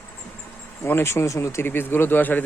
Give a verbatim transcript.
অনেক সুন্দর সুন্দর থ্রি পিস গুলো দোয়া শাড়ি